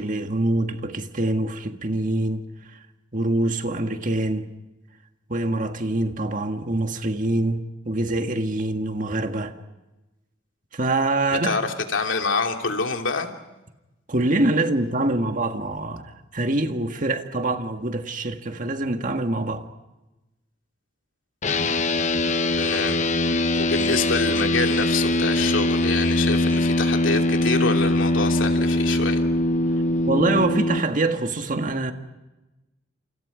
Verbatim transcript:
الهنود وباكستان وفلبينيين وروس وأمريكان وإماراتيين طبعا ومصريين وجزائريين ومغاربة. فلا، بتعرف تتعامل معاهم كلهم بقى؟ كلنا لازم نتعامل مع بعض، مع فريق وفرق طبعا موجودة في الشركة، فلازم نتعامل مع بعض. تمام. وبالنسبة للمجال نفسه بتاع الشغل، يعني شايف إن في تحديات كتير ولا الموضوع سهل فيه شوية؟ والله هو في تحديات، خصوصا أنا